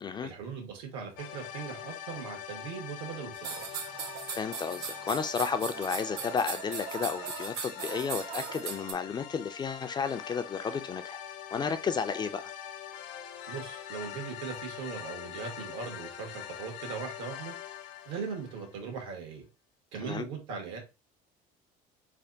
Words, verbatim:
اهم. الحلول البسيطة على فكرة بتنجح أكتر مع التدريب وتبادل الخبرات. فهمت قصدك، وأنا الصراحة برضه عايز أتابع أدلة كده أو فيديوهات تطبيقية وأتأكد إنه المعلومات اللي فيها فعلًا كده اتجربت ونجحت، وأنا أركّز على إيه بقى؟ بص، لو الفيديو كده فيه صور أو فيديوهات من الأرض وشرح خطوات كده واحدة واحدة، غالبا بتبقى التجربة حقيقية. كمان تمام. وجود تعليقات